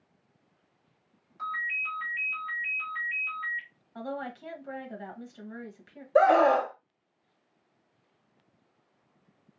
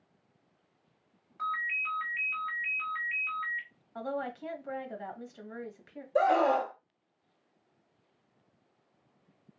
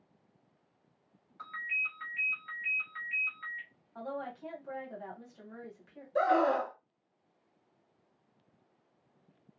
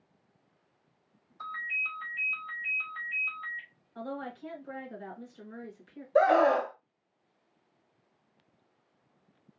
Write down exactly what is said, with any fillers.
Although I can't brag about Mister Murray's appearance.